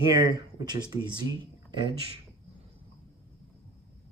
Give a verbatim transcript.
here, which is the Z edge.